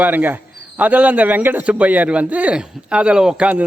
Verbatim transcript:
பாருங்க. அதில் அந்த வெங்கட சுப்பையர் வந்து அதில் உட்காந்து